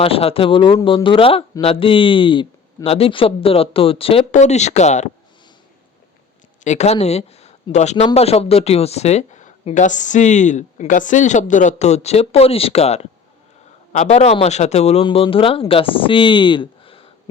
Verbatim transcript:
আমার সাথে বলুন বন্ধুরা, নাদীপ। নাদীপ শব্দের অর্থ হচ্ছে পরিষ্কার। এখানে দশ নম্বর শব্দটি হচ্ছে গাসিল। গাসিল শব্দের অর্থ হচ্ছে পরিষ্কার। আবারও আমার সাথে বলুন বন্ধুরা, গাসিল।